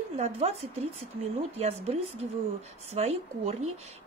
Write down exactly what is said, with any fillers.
На двадцать-тридцать минут я сбрызгиваю свои корни